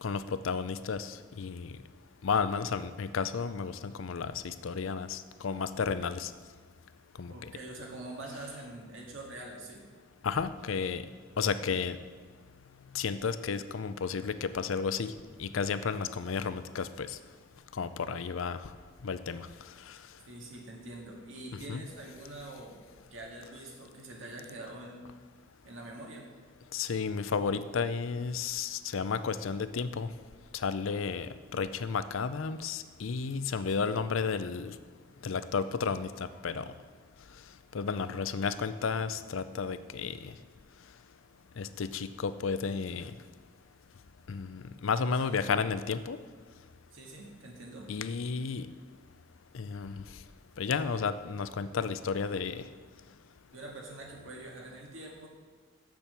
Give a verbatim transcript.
con los protagonistas. Y bueno, al menos en mi caso me gustan como las historias como más terrenales. Como okay, que... O sea, como basadas en hechos reales, ¿sí? Ajá, que... O sea, que sientas que es como posible que pase algo así. Y casi siempre en las comedias románticas, pues, como por ahí va, va el tema. Sí, sí, te entiendo. ¿Y uh-huh. tienes alguna que hayas visto que se te haya quedado en, en la memoria? Sí, mi favorita es... Se llama Cuestión de Tiempo. Sale Rachel McAdams y se olvidó el nombre del, del actor protagonista, pero pues bueno, en resumidas cuentas trata de que este chico puede mm, más o menos viajar en el tiempo. Sí, sí, te entiendo. Y eh, pues ya, o sea, nos cuenta la historia de, de una persona que puede viajar en el tiempo